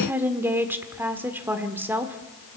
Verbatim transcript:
had engaged passage for himself?